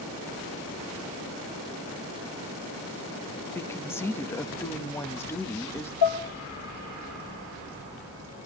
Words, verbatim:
To be conceited of doing one's duty is